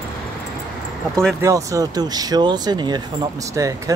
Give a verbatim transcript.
I believe they also do shows in here, if I'm not mistaken.